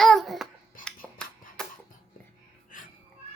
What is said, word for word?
Al.